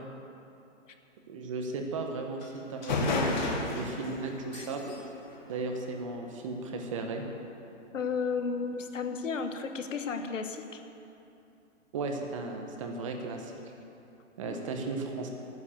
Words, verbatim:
Je sais pas vraiment si tu as le film Intouchable. D'ailleurs, c'est mon film préféré. Euh, ça me dit un truc. Est-ce que c'est un classique? Ouais, c'est un, c'est un vrai classique. Euh, c'est un film français.